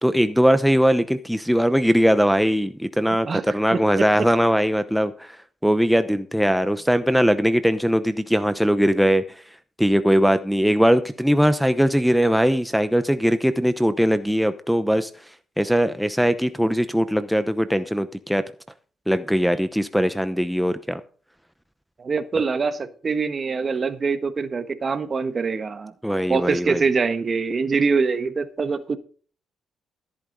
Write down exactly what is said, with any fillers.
तो एक दो बार सही हुआ, लेकिन तीसरी बार मैं गिर गया था भाई। इतना खतरनाक मजा आया था ना भाई, मतलब वो भी क्या दिन थे यार। उस टाइम पे ना लगने की टेंशन होती थी कि हाँ चलो गिर गए, ठीक है कोई बात नहीं। एक बार, कितनी बार साइकिल से गिरे हैं भाई, साइकिल से गिर के इतनी चोटें लगी है। अब तो बस ऐसा ऐसा है कि थोड़ी सी चोट लग जाए तो कोई टेंशन होती, क्या लग गई यार, ये चीज़ परेशान देगी और क्या। अरे अब तो लगा सकते भी नहीं है, अगर लग गई तो फिर घर के काम कौन करेगा। वही ऑफिस वही वही। कैसे जाएंगे, इंजरी हो जाएगी तो तब सब कुछ।